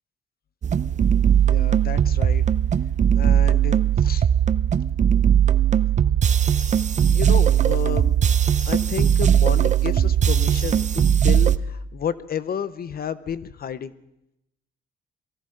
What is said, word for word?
Yeah, that's right. And you know, um, I think uh, morning gives us permission to tell whatever we have been hiding.